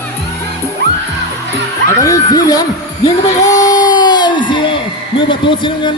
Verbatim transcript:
ตอนนี้สีเหลืองยิงไปโอ้ยเสียมือประตูสีน้ำเงิน